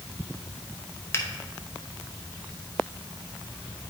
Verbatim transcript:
(no speech)